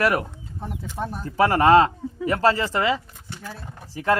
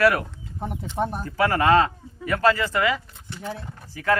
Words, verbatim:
పేరు తిప్పన్ననా? ఏం పని చేస్తావే? షికారే.